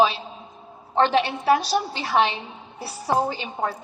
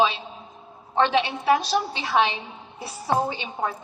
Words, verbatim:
point or the intention behind is so important.